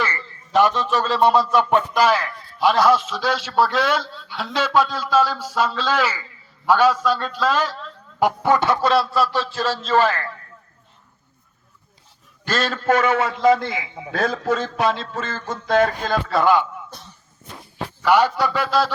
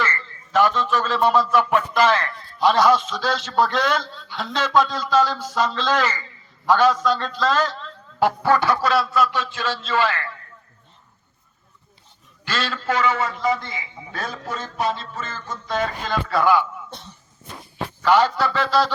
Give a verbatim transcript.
दादू चौगले मामांचा पट्टा आहे आणि हा सुदेश बघेल हन्ने पाटील तालीम सांगले मगा सांगितलंय पप्पू ठाकूरांचा तो चिरंजीव आहे. तीन पोरं वडिलांनी भेलपुरी पाणीपुरी विकून तयार केल्यात घरात. काय तब्येत आहे